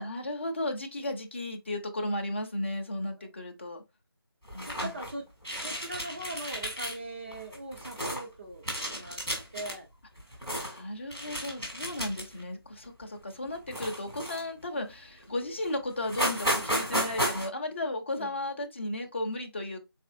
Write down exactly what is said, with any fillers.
なるほど、時期が時期っていうところもありますね、そうなってくると。だからそそちらの方のお金をサポートしてもらって。なるほど、そうなんですね。こそっかそっか、そうなってくるとお子さん多分ご自身のことはどうにかこう切り詰められても、あまり多分お子うん。様たちにね、こう無理という